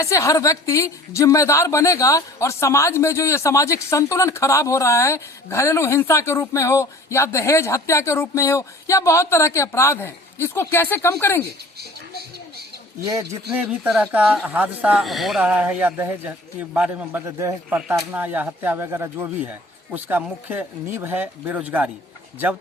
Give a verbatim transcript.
ऐसे हर व्यक्ति जिम्मेदार बनेगा और समाज में जो ये सामाजिक संतुलन खराब हो रहा है, घरेलू हिंसा के रूप में हो या दहेज हत्या के रूप में हो या बहुत तरह के अपराध हैं, इसको कैसे कम करेंगे? ये जितने भी तरह का हादसा हो रहा है या दहेज के बारे में, दहेज प्रताड़ना या हत्या वगैरह जो भी है, उसका मुख्य नींव है बेरोजगारी। जब